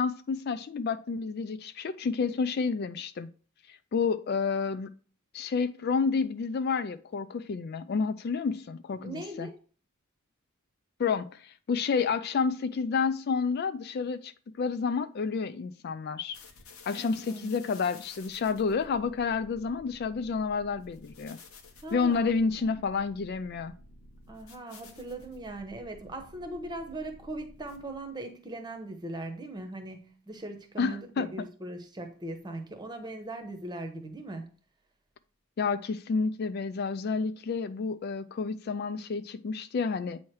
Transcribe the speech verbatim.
sıkıntısı açtım. Bir baktım izleyecek hiçbir şey yok. Çünkü en son şey izlemiştim. Bu e, şey From diye bir dizi var ya, korku filmi. Onu hatırlıyor musun? Korku dizisi. Neydi? From. Bu şey akşam sekizden sonra dışarı çıktıkları zaman ölüyor insanlar. Akşam sekize kadar işte dışarıda oluyor. Hava karardığı zaman dışarıda canavarlar beliriyor. Ve onlar Ha. evin içine falan giremiyor. Aha, hatırladım yani. Evet. Aslında bu biraz böyle Covid'den falan da etkilenen diziler değil mi? Hani dışarı çıkamıyorduk ya virüs bulaşacak diye sanki. Ona benzer diziler gibi değil mi? Ya kesinlikle Beyza. Özellikle bu e, Covid zamanı şey çıkmıştı ya, hani